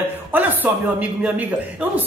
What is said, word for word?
Olha só, meu amigo, minha amiga, eu não